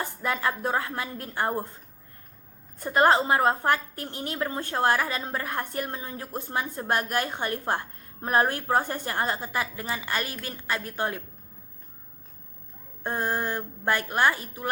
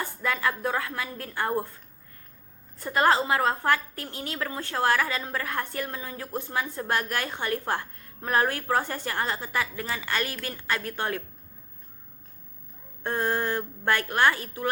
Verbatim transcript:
dan Abdurrahman bin Auf. Setelah Umar wafat, tim ini bermusyawarah dan berhasil menunjuk Utsman sebagai khalifah melalui proses yang agak ketat dengan Ali bin Abi Thalib. E, baiklah, itulah